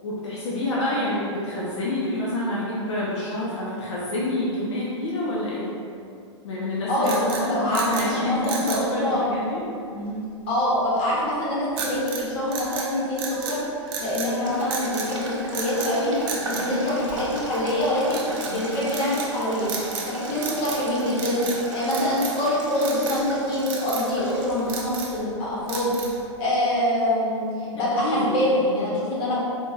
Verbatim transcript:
وبتحسبيها بقى يعني بتخزّني تقولي مثلًا أنا هاجيب بالشهر فهتخزّني كمية كبيرة والّا إيه؟ م من الناس اللي آه، هي مثلًا بابقى بتصرف عارفة عشرين في مثلًا السكر باحطها والحاجات دي؟ اهم. آه، بابقى عارفة مثلًا إن أنا استهلاكي في الشهر مثلًا كيسين سكر، لإن إحنا مثلًا مش بنحب السكريات أوي، مش بنشرب حاجات محلية، ولكن بنحب نعمل حلويات، فكيسين السكر حلوين جدًا، آآ مثلًا فطار الطازج خمسة كيلو تقضّي أسرة من خمس ال أفراد، آمم، بابقى كتير. حاسباهم، يعني أنا باشوف إن أنا